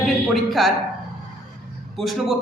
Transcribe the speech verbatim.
পরীক্ষার প্রশ্নপত্র